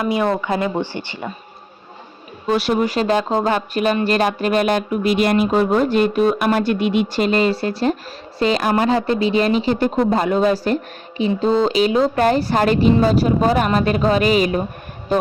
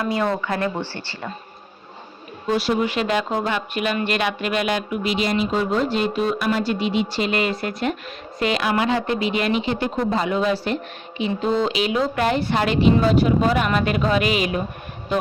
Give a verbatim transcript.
আমিও ওখানে বসেছিলাম। বসে বসে দেখো ভাবছিলাম যে রাত্রেবেলা একটু বিরিয়ানি করব, যেহেতু আমার যে দিদির ছেলে এসেছে সে আমার হাতে বিরিয়ানি খেতে খুব ভালোবাসে, কিন্তু এলো প্রায় সাড়ে তিন বছর পর আমাদের ঘরে এলো। তো